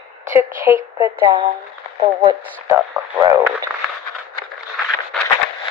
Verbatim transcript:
to caper down the Woodstock Road.